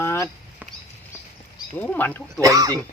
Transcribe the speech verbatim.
โอ้มันทุกตัวจริงๆ